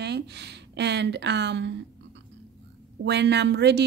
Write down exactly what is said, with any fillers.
Okay, and um, when I'm ready